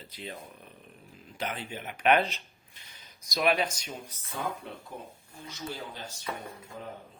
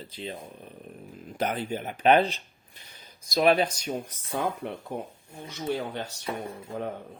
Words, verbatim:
c'est-à-dire euh, d'arriver à la plage. Sur la version simple, quand vous jouez en version voilà